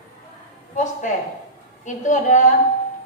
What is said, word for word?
Foster. Itu ada